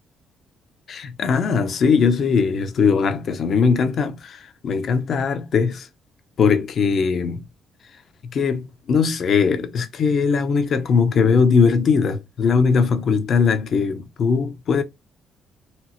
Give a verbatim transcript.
Ah, sí, yo sí estudio artes. A mí me encanta, me encanta artes porque es que, no sé, es que es la única como que veo divertida. Es la única facultad en la que tú puedes